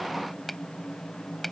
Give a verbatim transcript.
(no speech)